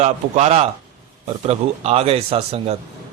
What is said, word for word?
पुकारा और प्रभु आ गए साथ संगत।